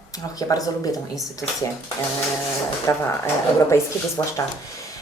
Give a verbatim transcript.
Och, ja bardzo lubię tę instytucję e, prawa europejskiego, zwłaszcza